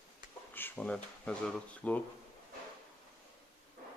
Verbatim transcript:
Şifoner nəzərdə tutulub.